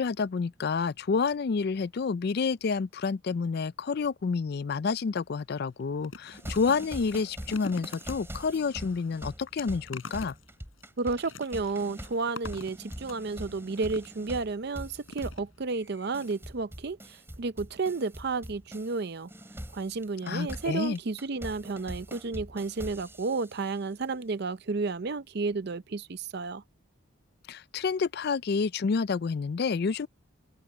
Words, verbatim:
하다 보니까 좋아하는 일을 해도 미래에 대한 불안 때문에 커리어 고민이 많아진다고 하더라고. 좋아하는 일에 집중하면서도 커리어 준비는 어떻게 하면 좋을까? 그러셨군요. 좋아하는 일에 집중하면서도 미래를 준비하려면 스킬 업그레이드와 네트워킹, 그리고 트렌드 파악이 중요해요. 관심 아, 분야에 새로운 그래. 기술이나 변화에 꾸준히 관심을 갖고 다양한 사람들과 교류하면 기회도 넓힐 수 있어요. 트렌드 파악이 중요하다고 했는데 요즘